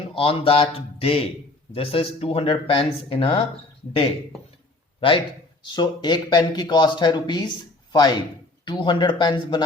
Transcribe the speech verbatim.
on that day. This is two hundred pens in a day, right? So एक pen की cost है rupees five. two hundred pens बना